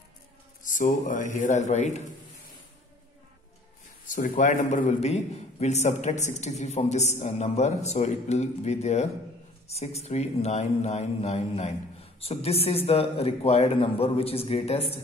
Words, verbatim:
So uh, here I'll write. So required number will be, we'll subtract sixty-three from this uh, number. So it will be there six three nine nine nine nine. So this is the required number which is greatest